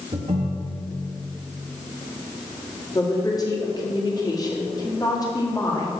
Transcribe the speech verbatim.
The liberty of communication cannot be mine